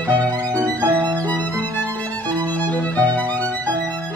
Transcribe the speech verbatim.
(no speech)